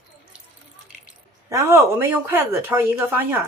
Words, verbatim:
然后我们用筷子朝一个方向